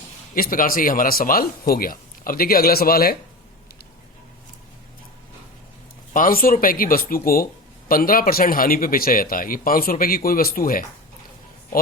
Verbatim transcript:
इस प्रकार से ये हमारा सवाल हो गया। अब देखिए अगला सवाल है, पांच सौ रुपए की वस्तु को पंद्रह परसेंट हानि पे बेचा जाता है। ये पांच सौ रुपए की कोई वस्तु है